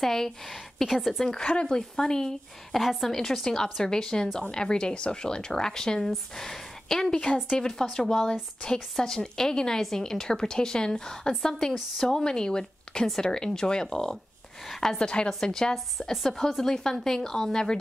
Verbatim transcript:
essay because it's incredibly funny, it has some interesting observations on everyday social interactions, and because David Foster Wallace takes such an agonizing interpretation on something so many would consider enjoyable. As the title suggests, a supposedly fun thing I'll never do.